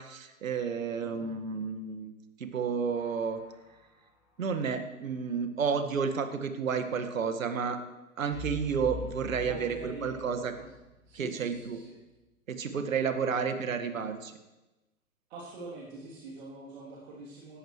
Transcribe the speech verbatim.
ehm, tipo, non mm, odio il fatto che tu hai qualcosa, ma anche io vorrei avere quel qualcosa che c'hai tu e ci potrei lavorare per arrivarci.